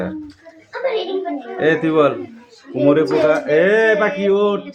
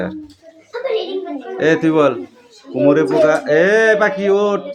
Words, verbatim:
এ তুই বল কুমোরে পোকা এ পাখি ওঠ